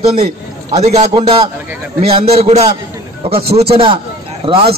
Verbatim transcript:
అది కాకుండా మీ అందరు కూడా ఒక సూచన రాజు